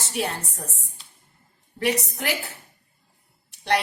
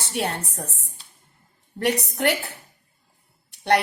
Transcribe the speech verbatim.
the answers. Blitzkrieg.